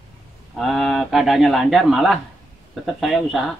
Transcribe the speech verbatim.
uh, keadaannya lancar, malah tetap saya usaha.